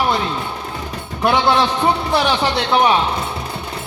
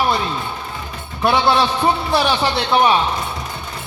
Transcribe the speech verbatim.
खरोखर सुंदर असा देखावा